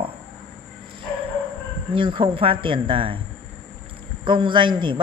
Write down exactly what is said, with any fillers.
nhưng không phát tiền tài. Công danh thì